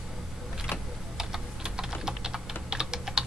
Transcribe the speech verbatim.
(no speech)